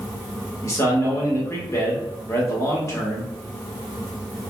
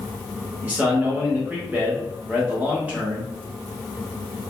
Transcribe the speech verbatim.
He saw no one in the creek bed or at the long turn.